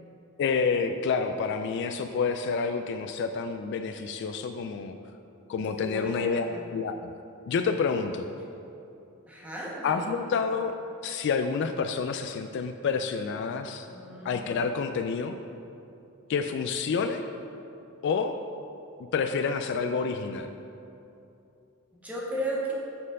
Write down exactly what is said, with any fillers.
Eh, claro, para mí eso puede ser algo que no sea tan beneficioso como, como tener una idea clara. Yo te pregunto, Ajá. ¿has notado si algunas personas se sienten presionadas al crear contenido que funcione o prefieren hacer algo original? Yo creo que